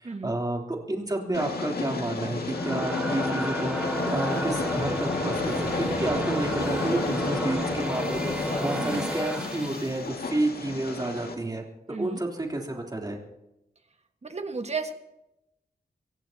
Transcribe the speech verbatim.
हुँ, अ, हुँ। तो इन सब में आपका क्या मानना है कि क्या ये चीज़ें जो अ, किस हद तक परफेक्ट है? क्योंकि आजकल देखा जाता है कि बिज़नेस डील्स के मामले में बहुत सारे स्कैम्स भी होते हैं, जो फेक ईमेल्स आ जाती हैं, तो हुँ, उन हुँ। सब से कैसे बचा जाए? मतलब मुझे ऐसा